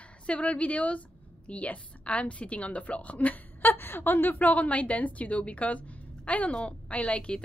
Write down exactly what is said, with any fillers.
several videos, yes, I'm sitting on the floor. On the floor on my dance studio because I don't know, I like it.